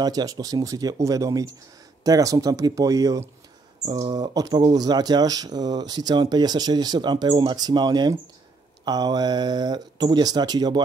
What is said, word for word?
záťaž, to si musíte uvedomiť. Teraz som tam pripojil uh, odporovú záťaž, uh, síce len päťdesiat šesťdesiat ampérov maximálne, ale to bude stačiť, lebo